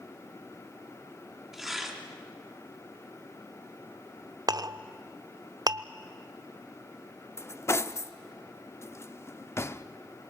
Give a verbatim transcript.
(no speech)